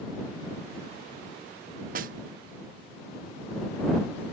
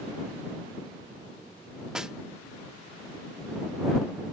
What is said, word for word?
(no speech)